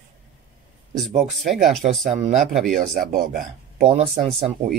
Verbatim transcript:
Zbog svega što sam napravio za Boga, ponosan sam u